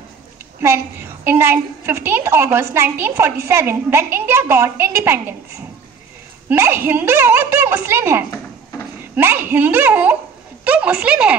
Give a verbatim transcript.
when in fifteenth August nineteen forty-seven, when India got independence. मैं हिंदू हूँ तो मुस्लिम है, मैं हिंदू हूँ तो मुस्लिम है।